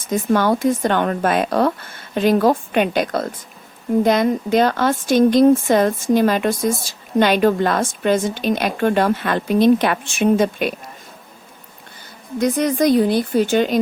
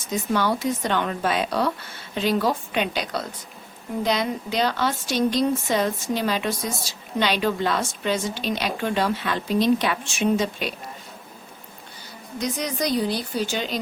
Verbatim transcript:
This mouth is surrounded by a ring of tentacles. Then there are stinging cells, nematocyst, cnidoblast, present in ectoderm, helping in capturing the prey. This is the unique feature in